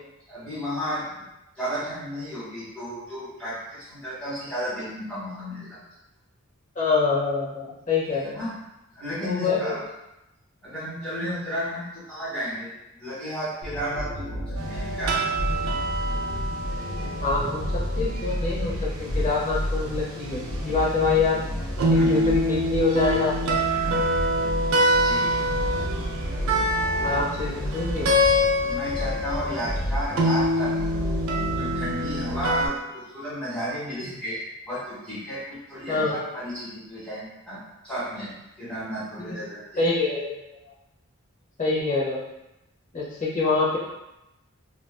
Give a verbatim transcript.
अभी वहाँ ज्यादा ठंड नहीं होगी, तो जो प्राकृतिक सुंदरता से ज्यादा देखने का मौका मिलेगा। हाँ सही कह रहे हैं। लेकिन अगर हम चल रहे हैं उत्तराखंड तो कहाँ जाएंगे? लगे हाथ केदारनाथ भी घूम सकते हैं क्या? हाँ घूम सकते, क्यों नहीं घूम सकते? केदारनाथ तो मतलब ठीक है, की बात है भाई यार, नहीं हो जाएगा आराम से। मैं चाहता हूँ यात्रा रात तक जो ठंडी हवा और खूबसूरत नज़ारे मिल सके, और तो ठीक है, कुछ थोड़ी वाली चीजें ले जाएं साथ में केदारनाथ वगैरह। सही है, सही है, जैसे कि वहाँ पे